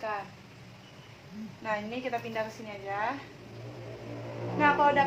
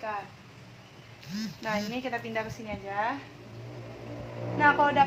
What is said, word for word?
Nah, ini kita pindah ke sini aja. Nah, kalau ada